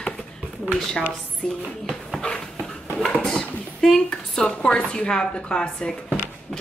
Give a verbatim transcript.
we shall see what we think. So of course you have the classic